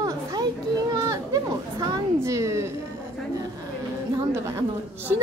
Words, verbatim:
最近はでもさんじゅうなんとかあの日の